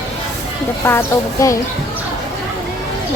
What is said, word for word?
จะปลาตบไก่